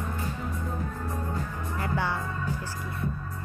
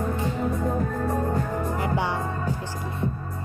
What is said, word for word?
Eh bah, qu'est-ce qu'il faut ?